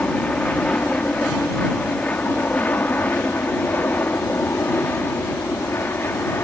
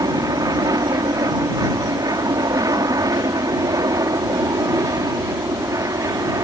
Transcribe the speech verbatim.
(no speech)